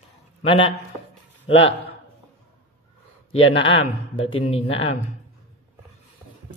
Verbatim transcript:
Mana? La. Ya, na'am. Berarti ini na'am.